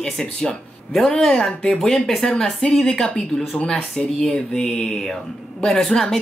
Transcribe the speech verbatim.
excepción. De ahora en adelante voy a empezar una serie de capítulos o una serie de... Bueno, es una meta